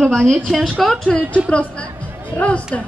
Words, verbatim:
Ciężko czy, czy proste? Proste.